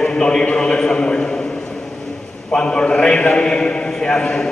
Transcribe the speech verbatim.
Segundo libro de Samuel. Cuando el rey David se hace